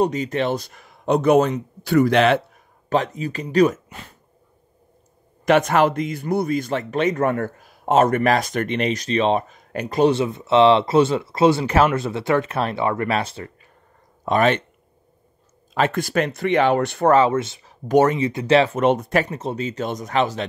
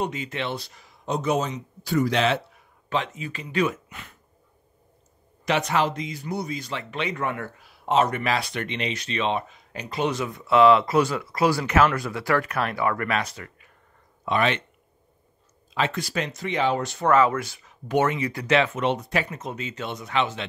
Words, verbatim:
details of going through that, but you can do it. That's how these movies like Blade Runner are remastered in H D R, and Close of uh, Close Close Encounters of the Third Kind are remastered. All right, I could spend three hours, four hours boring you to death with all the technical details of how's that